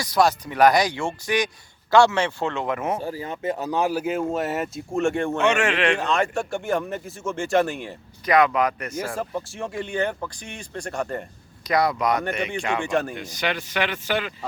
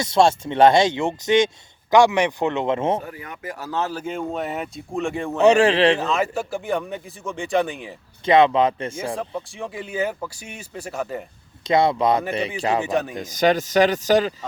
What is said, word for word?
स्वास्थ्य मिला है योग से का मैं फॉलोवर हूँ। सर यहाँ पे अनार लगे हुए हैं, चीकू लगे हुए हैं, लेकिन आज तक कभी हमने किसी को बेचा नहीं है। क्या बात है सर, ये सब पक्षियों के लिए है, पक्षी इस पे से खाते हैं। क्या बात है, हमने कभी इसको बेचा नहीं है सर। Sir sir